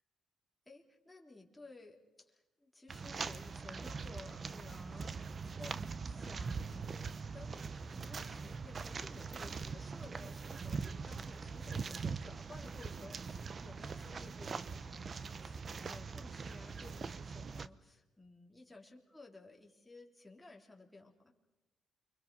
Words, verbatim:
诶，那你对其实我以前如果女儿她想当其实变成这个这个角色的时候，当母亲的这个转换的过程，我们经历过呃共情呀，或者是什么嗯印象深刻的一些情感上的变化？